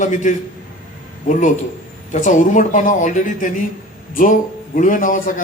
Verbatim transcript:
मी ते बोललो होतो त्याचा उर्मटपणा ऑलरेडी त्यांनी जो गुळवे नावाचा